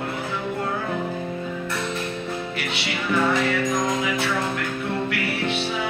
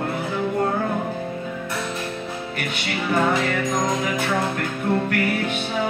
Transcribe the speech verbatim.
Is she lying on a tropical beach?